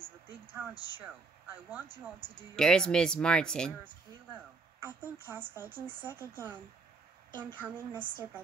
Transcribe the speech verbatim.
The big talent show. I want you all to do your There's Miz Martin. I think Cass baking sick again. Incoming, Mister Big.